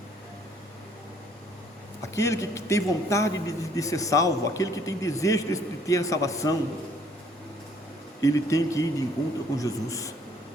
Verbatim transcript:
Aquele que, que tem vontade de, de ser salvo, aquele que tem desejo de, de ter a salvação, ele tem que ir de encontro com Jesus.